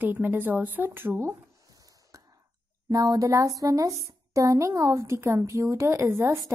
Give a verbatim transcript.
statement is also true. Now the last one is turning off the computer is a